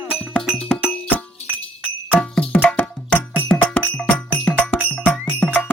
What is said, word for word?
(no speech)